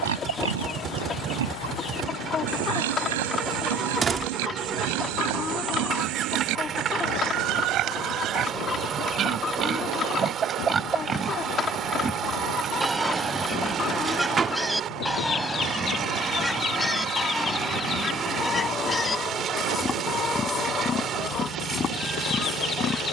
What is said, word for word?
(no speech)